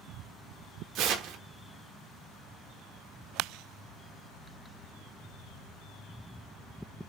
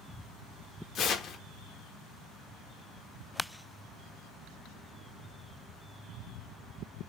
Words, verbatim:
(no speech)